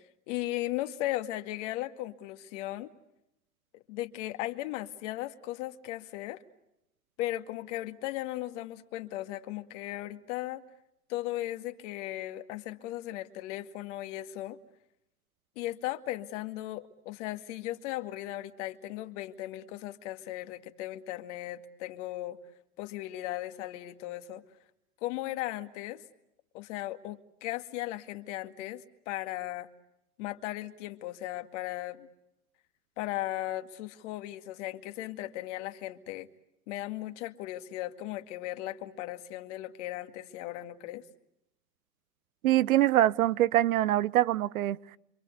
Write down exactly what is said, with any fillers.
Y no sé, o sea, llegué a la conclusión de que hay demasiadas cosas que hacer, pero como que ahorita ya no nos damos cuenta, o sea, como que ahorita todo es de que hacer cosas en el teléfono y eso. Y estaba pensando, o sea, si yo estoy aburrida ahorita y tengo veinte mil cosas que hacer, de que tengo internet, tengo posibilidad de salir y todo eso, ¿cómo era antes? O sea, o qué hacía la gente antes para matar el tiempo, o sea, para, para sus hobbies, o sea, en qué se entretenía la gente. Me da mucha curiosidad como de que ver la comparación de lo que era antes y ahora, ¿no crees? Sí, tienes razón, qué cañón. Ahorita como que